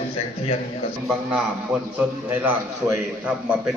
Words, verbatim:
แสงเทียนกับบังหน้ามวลชนให้ร่างสวยทำมาเป็น